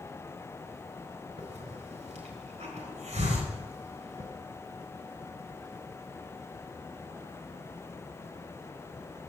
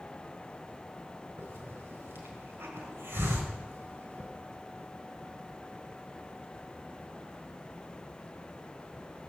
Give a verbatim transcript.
(no speech)